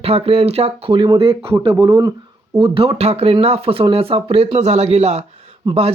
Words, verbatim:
ठाकरे यांच्या खोलीमध्ये खोटं बोलून उद्धव ठाकरेंना फसवण्याचा प्रयत्न झाला गेला.